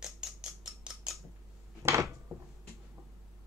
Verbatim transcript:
(no speech)